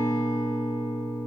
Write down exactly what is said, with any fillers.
(no speech)